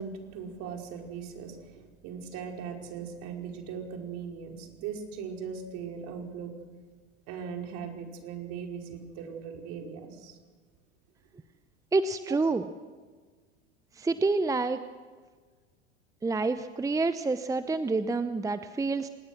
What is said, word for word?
to fast services, instant access, and digital convenience. This changes their outlook and habits when they visit the rural areas. It's true. City like life creates a certain rhythm that feels